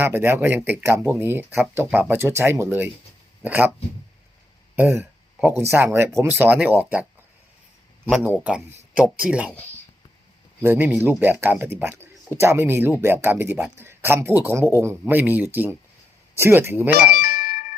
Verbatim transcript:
ไปแล้วก็ยังติดกรรมพวกนี้ครับต้องปรับมาชดใช้หมดเลยนะครับเออเพราะคุณสร้างไว้ผมสอนให้ออกจากมโนกรรมจบที่เราเลยไม่มีรูปแบบการปฏิบัติพระเจ้าไม่มีรูปแบบการปฏิบัติคำพูดของพระองค์ไม่มีอยู่จริงเชื่อถือไม่ได้